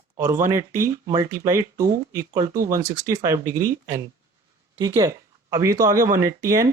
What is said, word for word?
और one eighty multiply two equal to one sixty five degree N. ठीक है, अब ये तो आ गया वन एट्टी एन